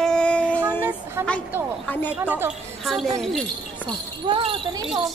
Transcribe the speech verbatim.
羽と羽と羽とそう、わあ、ตัวนี้ผม